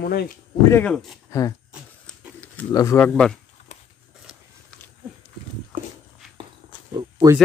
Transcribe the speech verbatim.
মনে হয় উড়ে গেল। হ্যাঁ, আল্লাহু আকবার। ওই